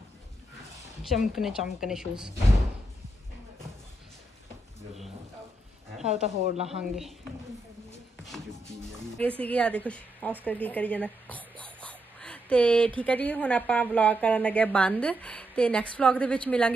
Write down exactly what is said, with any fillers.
ਚਮਕਨੇ ਚਮਕਨੇ shoes ਹਾਲ ਤਾਂ ਹੋਰ ਲਾਹਾਂਗੇ ਇਹ ਸੀਗੇ। ਆ ਦੇਖੋ ਆਸਕਰ ਕੀ ਕਰੀ ਜਾਂਦਾ। ਤੇ ਠੀਕ ਹੈ ਜੀ, ਹੁਣ ਆਪਾਂ ਵਲੌਗ ਕਰਨ ਲੱਗੇ ਬੰਦ ਤੇ ਨੈਕਸਟ ਵਲੌਗ ਦੇ ਵਿੱਚ ਮਿਲਾਂਗੇ।